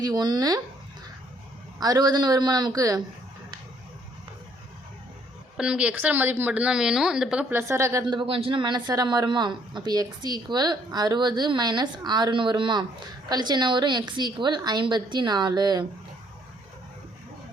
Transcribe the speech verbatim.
ஒன்று அறுபதுன்னு வருமா நமக்கு. இப்போ நமக்கு எக்ஸோட மதிப்பு மட்டும்தான் வேணும். இந்த பக்கம் ப்ளஸ் ஆராக இந்த பக்கம் வந்துச்சுன்னா மைனஸ் ஆராக மாறுமா. அப்போ எக்ஸ் ஈக்குவல் அறுபது மைனஸ் ஆறுன்னு வருமா. கழிச்சு என்ன வரும், எக்ஸ் ஈக்குவல் ஐம்பத்தி நாலு.